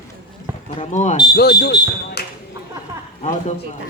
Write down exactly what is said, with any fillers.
Paramuan. Go, do. Out of